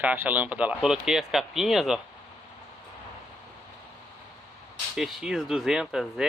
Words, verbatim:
caixa a lâmpada lá. Coloquei as capinhas, ó. P X duzentos